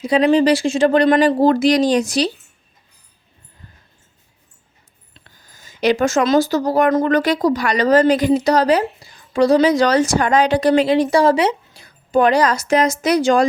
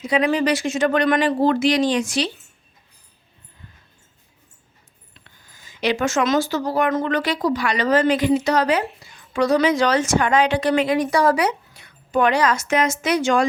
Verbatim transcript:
এখানে আমি বেশ কিছুটা পরিমাণে গুড় দিয়ে নিয়েছি। এরপর সমস্ত উপকরণগুলোকে খুব ভালোভাবে মেখে নিতে হবে। প্রথমে জল ছাড়া এটাকে মেখে নিতে হবে, পরে আস্তে আস্তে জল